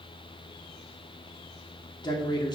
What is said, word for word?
Decorators